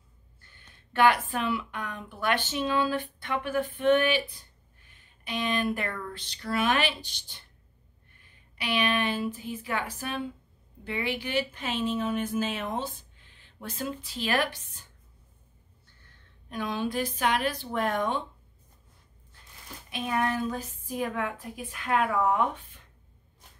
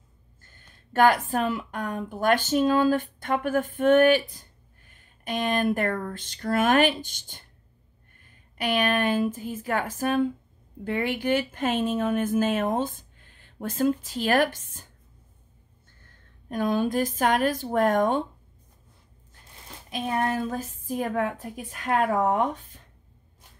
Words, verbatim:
Got some um, blushing on the top of the foot, and they're scrunched. And he's got some very good painting on his nails with some tips. And on this side as well. And let's see about take his hat off.